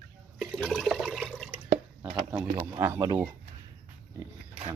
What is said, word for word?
นะครับท่านผู้ชมอ่ะมาดู